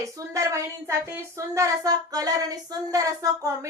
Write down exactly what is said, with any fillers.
सुंदर बहिणींसाठी सुंदर असं कलर आणि सुंदर असं कॉम्बिनेशन